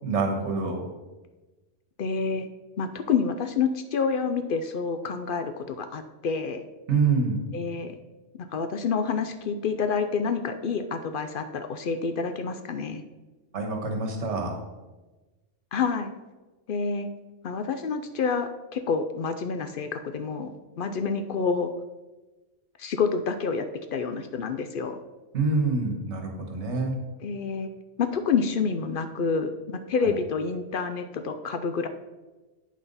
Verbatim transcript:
なるほど。で、まあ、特に私の父親を見てそう考えることがあって、うん。えーなんか私のお話聞いていただいて、何かいいアドバイスあったら教えていただけますかね？はい、わかりました。はい。で、まあ、私の父親、結構真面目な性格で、もう真面目にこう、仕事だけをやってきたような人なんですよ。うん、なるほどね。で、まあ、特に趣味もなく、まあ、テレはい。ビとインターネットと株ぐらい